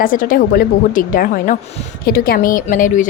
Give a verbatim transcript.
এটা ছেটতে হ'বলৈ বহুত দিগদাৰ হয় ন, সেইটোকে আমি মানে দুইজন